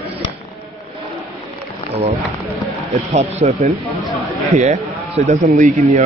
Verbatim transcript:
Oh well. It pops open. Yeah. So it doesn't leak in your